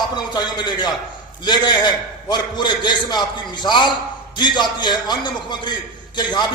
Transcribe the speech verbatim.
अपने ऊंचाइयों में ले गया ले गए हैं और पूरे देश में आपकी मिसाल दी जाती है। अन्य मुख्यमंत्री के यहाँ